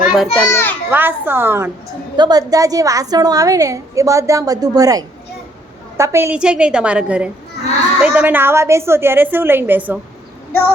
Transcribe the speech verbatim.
બર્તન વાસણ તો બધા જે વાસણો આવે ને એ બધા બધું ભરાય. તપેલી છે કે નહીં તમારા ઘરે? ભાઈ તમે નાવા બેસો ત્યારે શું લઈને બેસો?